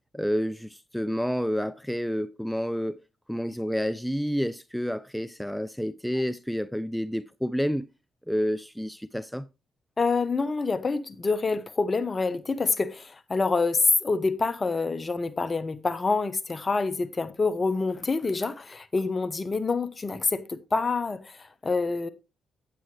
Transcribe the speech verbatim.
Heu, justement, heu, après, heu, comment, heu, comment ils ont réagi? Est-ce qu'après ça ça a été? Est-ce qu'il y a pas eu des des problèmes, heu, sui suite à ça? Heu, non, il y a pas eu d de réels problèmes en réalité parce que alors, heu, s au départ, heu, j'en ai parlé à mes parents et cetera. Ils étaient un peu remontés déjà et ils m'ont dit: «Mais non, tu n'acceptes pas, heu heu»